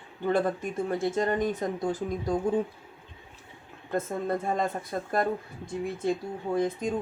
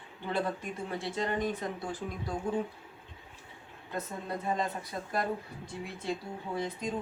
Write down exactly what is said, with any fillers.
दृढभक्ती तू म्हणजे चरणी, संतोष नितो गुरु, प्रसन्न झाला साक्षात्कारू, जीवीचे तू होय स्थिरू,